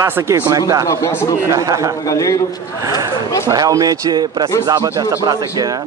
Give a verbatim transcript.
Passa aqui, como é que tá? Realmente precisava dessa praça aqui, né?